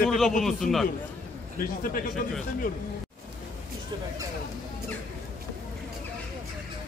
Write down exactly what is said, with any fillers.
burada bulunsunlar. Mecliste P K K'nı istemiyoruz.